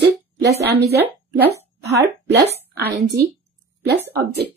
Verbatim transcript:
plus am is a plus verb plus ing plus object.